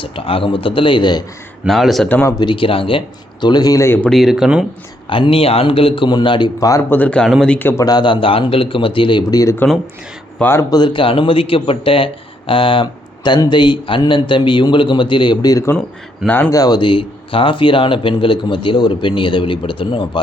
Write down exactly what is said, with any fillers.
சட்டம். ஆக மொத்தத்தில் இதை நாலு சட்டமாக பிரிக்கிறாங்க. தொழுகையில் எப்படி இருக்கணும், அந்நிய ஆண்களுக்கு முன்னாடி பார்ப்பதற்கு அனுமதிக்கப்படாத அந்த ஆண்களுக்கு மத்தியில் எப்படி இருக்கணும், பார்ப்பதற்கு அனுமதிக்கப்பட்ட தந்தை அண்ணன் தம்பி இவங்களுக்கு மத்தியில் எப்படி இருக்கணும், நான்காவது காஃபிரான பெண்களுக்கு மத்தியில் ஒரு பெண் எதை வெளிப்படுத்தணும் நம்ம